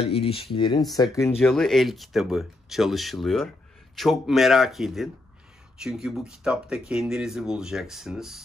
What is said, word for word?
İlişkilerin Sakıncalı El kitabı çalışılıyor. Çok merak edin. Çünkü bu kitapta kendinizi bulacaksınız.